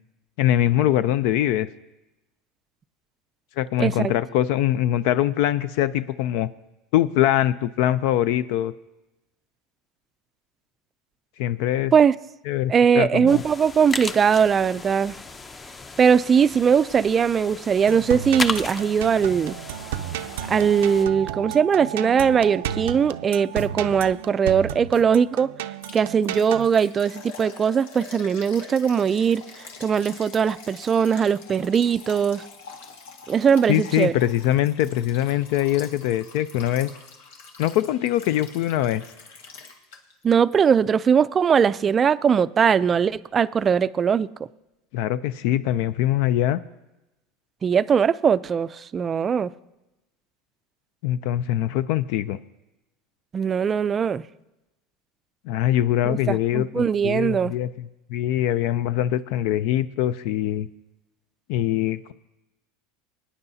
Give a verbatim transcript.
en el mismo lugar donde vives. O sea, como encontrar Exacto. cosas, un- encontrar un plan que sea tipo como tu plan, tu plan favorito. Siempre es Pues chévere, o sea, eh, es un como, poco complicado, la verdad. Pero sí, sí me gustaría, me gustaría. No sé si has ido al, al, ¿cómo se llama? La hacienda de Mallorquín, eh, pero como al corredor ecológico que hacen yoga y todo ese tipo de cosas, pues también me gusta como ir, tomarle fotos a las personas, a los perritos. Eso me sí, parece sí, chévere. precisamente, precisamente ahí era que te decía que una vez, no fue contigo que yo fui una vez. No, pero nosotros fuimos como a la ciénaga como tal, no al, eco- al corredor ecológico. Claro que sí, también fuimos allá. Sí, a tomar fotos. No, Entonces, no fue contigo. no, no, no. Ah, yo Me juraba que yo estás había ido contigo un confundiendo. día que fui, habían bastantes cangrejitos y, y